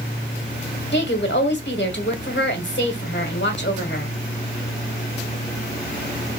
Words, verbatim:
Daegu would always be there to work for her and save for her and watch over her.